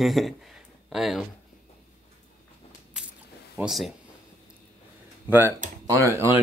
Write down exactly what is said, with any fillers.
I am. We'll see. But on a on a